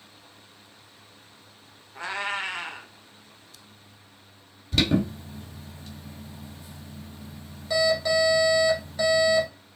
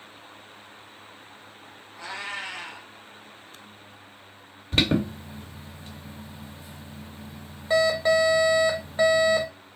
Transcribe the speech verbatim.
(no speech)